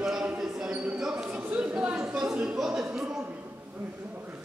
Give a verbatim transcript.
Voilà, c'est avec le corps, parce que passe le corps d'être devant lui.